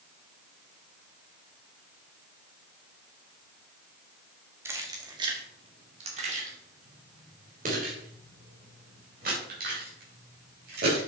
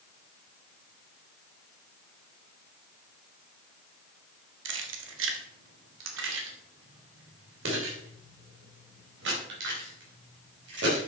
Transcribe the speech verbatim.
(no speech)